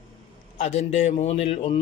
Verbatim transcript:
അതിൻ്റെ മൂന്നിൽ ഒന്ന്